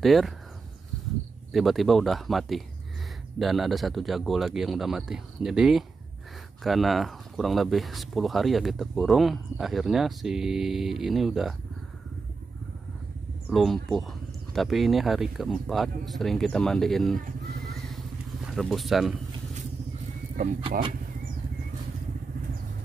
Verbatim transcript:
setir, tiba-tiba udah mati, dan ada satu jago lagi yang udah mati. Jadi karena kurang lebih sepuluh hari ya kita kurung, akhirnya si ini udah lumpuh. Tapi ini hari keempat, sering kita mandiin rebusan rempah.